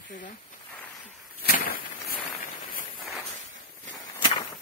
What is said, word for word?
Şöyle.